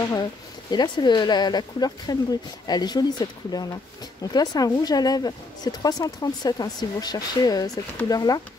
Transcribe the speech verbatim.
Et là c'est la, la couleur crème brûlée. Elle est jolie cette couleur là. Donc là c'est un rouge à lèvres. C'est trois cent trente-sept hein, si vous recherchez euh, cette couleur là.